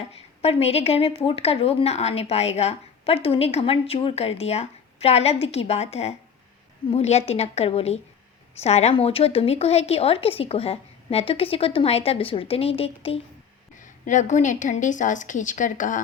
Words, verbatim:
पर मेरे घर में फूट का रोग न आने पाएगा। पर तूने घमंड चूर कर दिया, प्रारब्ध की बात है। मूलिया तिनक कर बोली, सारा मोछो तुम्ही को है कि और किसी को है? मैं तो किसी को तुम्हारी तरह बिसुरते नहीं देखती। रघु ने ठंडी सांस खींचकर कहा,